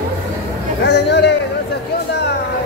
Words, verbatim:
Señores, ¿qué onda?